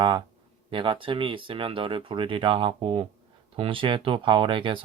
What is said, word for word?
내가 틈이 있으면 너를 부르리라 하고 동시에 또 바울에게서